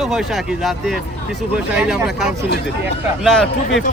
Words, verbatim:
পয়সা কি যাতে কিছু পয়সা আইলে আমরা কাউন্সিলে দিই না টু ফিফটি